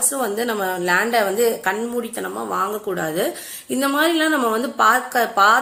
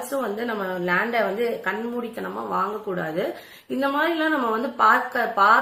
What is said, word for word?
வந்து நம்ம லேண்டை வந்து கண்மூடித்தனமா வாங்கக்கூடாது. இந்த மாதிரிலாம் நம்ம வந்து பார்க்க பார்த்து